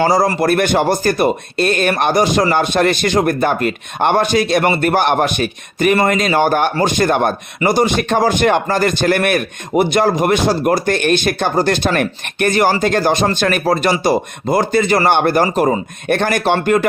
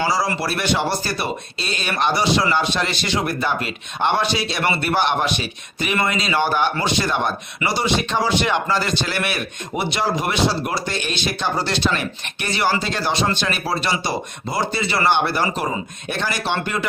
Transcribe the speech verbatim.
মনোরম পরিবেশে অবস্থিত এ এম আদর্শ নার্সারি শিশু বিদ্যাপীঠ, আবাসিক এবং দিবা আবাসিক, ত্রিমোহিনী, নওদা, মুর্শিদাবাদ। নতুন শিক্ষাবর্ষে আপনাদের ছেলেমেয়ের উজ্জ্বল ভবিষ্যৎ গড়তে এই শিক্ষা প্রতিষ্ঠানে কেজি ওয়ান থেকে দশম শ্রেণী পর্যন্ত ভর্তির জন্য আবেদন করুন। এখানে কম্পিউটার